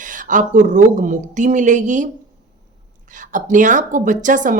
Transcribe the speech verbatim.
आपको रोग मुक्ति मिलेगी, अपने आप को बच्चा समझ